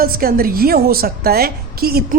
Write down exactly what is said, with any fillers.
के अंदर ये हो सकता है कि इतने